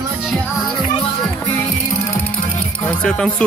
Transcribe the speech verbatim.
Все танцуют.